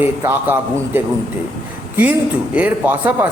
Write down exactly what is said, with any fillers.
টাকা গুনতে গুনতে। কিন্তু এর পাশাপাশি